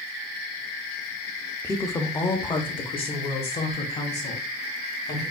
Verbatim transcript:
People from all parts of the Christian world sought her counsel, and